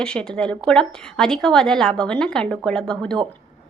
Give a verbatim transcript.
ಕ್ಷೇತ್ರದಲ್ಲೂ ಕೂಡ ಅಧಿಕವಾದ ಲಾಭವನ್ನು ಕಂಡುಕೊಳ್ಳಬಹುದು.